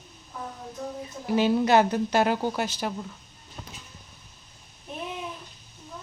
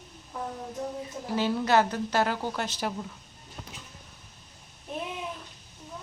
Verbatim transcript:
ನಿನ್ಗೆ ಅದನ್ನ ತರೋಕ್ಕೂ ಕಷ್ಟ ಬಿಡು.